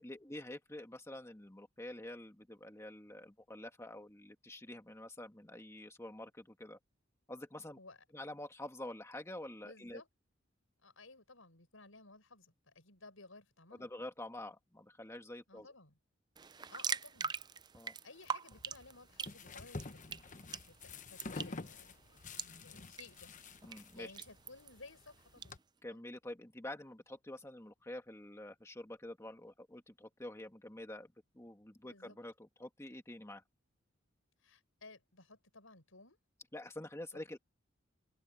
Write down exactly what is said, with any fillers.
ليه ليه هيفرق مثلًا الملوخية اللي هي ال بتبقى اللي هي ال المغلفة أو اللي بتشتريها من مثلًا من أي سوبر ماركت وكده، قصدِك مثلًا هو بيكون عليها مواد حافظة والّا حاجة والّا إيه اللي بالضبط. آه، أيوه طبعًا بيكون عليها مواد حافظة، فأكيد ده بيغيّر في فده طعمها. بيغيّر طعمها، ما بيخلّيهاش زي آه الطازة. طبعًا. آه، آه طبعًا. آه. أي حاجة بيكون عليها مواد حافظة بتغيّر في في في ال في الشيء ده، إمم، يعني ماشي. مش هتكون زي الصبحة طبعًا. كمّلي طيب، أنتِ بعد ما بتحطّي مثلًا الملوخية في ال في الشوربة كده طبعًا قُ قُلتِ بتحطّيها وهي مجمّدة بت بالضبط. وبالبيكربونات وبتحطّي إيه تاني معاها؟ آآ باحط طبعًا توم. آآ، لأ استني خلّيني أسألِك ال